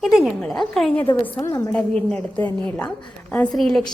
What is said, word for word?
ഇത് ഞങ്ങൾ കഴിഞ്ഞ ദിവസം നമ്മുടെ വീടിനടുത്ത് തന്നെയുള്ള ശ്രീലക്ഷ്മി